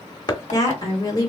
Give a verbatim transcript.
That I really